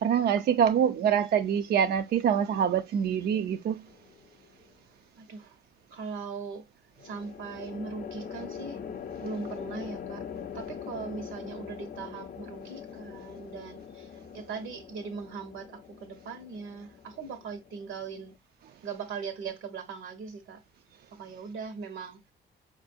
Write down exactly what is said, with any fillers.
Pernah nggak sih kamu ngerasa dikhianati sama sahabat sendiri gitu? Aduh, kalau sampai merugikan sih belum pernah ya Kak. Tapi kalau misalnya udah di tahap merugikan dan ya tadi jadi menghambat aku ke depannya, aku bakal tinggalin, nggak bakal lihat-lihat ke belakang lagi sih Kak. Bakal ya udah memang